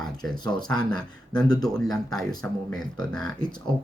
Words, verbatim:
pageant. So sana nandoon lang tayo sa momento na it's okay